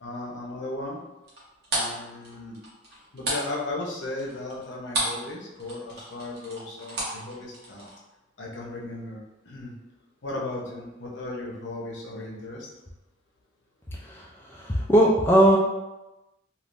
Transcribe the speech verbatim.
uh, another one. Um, but yeah, I, I would say that are my hobbies, or as far as those are the hobbies that I can remember. What about you? What are your hobbies or interests? Well, uh,